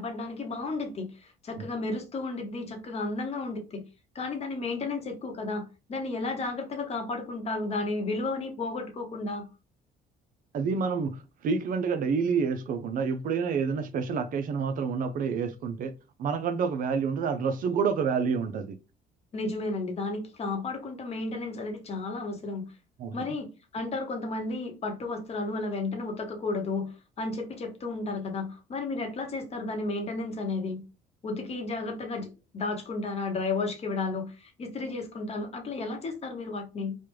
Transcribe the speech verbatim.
పడడానికి బావుండిద్ది. చక్కగా మెరుస్తూ ఉండిద్ది. చక్కగా అందంగా ఉండిద్ది. కానీ దాని మెయింటెనెన్స్ ఎక్కువ కదా! దాన్ని ఎలా జాగ్రత్తగా కాపాడుకుంటారు? దాని విలువని పోగొట్టుకోకుండా? అది మనం ఫ్రీక్వెంట్‌గా డైలీ యేసుకోకుండా ఎప్పుడైనా ఏదైనా స్పెషల్ అకేషన్ మాత్రం ఉన్నప్పుడే యేసుకుంటే మనకంటూ ఒక వాల్యూ ఉంటది. ఆ డ్రెస్‌కి గూడా ఒక వాల్యూ ఉంటది. నిజమేనండి. దానికి కాపాడుకుంటూ మెయింటెనెన్స్ అనేది చాలా అవసరం. మరి అవునండి. అంటారు కొంతమంది పట్టు వస్త్రాలు అలా వెంటనే ఉతకకూడదు అని చెప్పి చెప్తూ ఉంటారు కదా! మరి మీరెట్లా చేస్తారు దాని మెయింటెనెన్స్ అనేది? ఉతికి జాగ్రత్తగా జ దాచుకుంటారా? డ్రై వాష్‌కి ఇవ్వడాలు, ఇస్త్రీ చేసుకుంటాను. అట్లా ఎలా చేస్తారు మీరు వాటిని?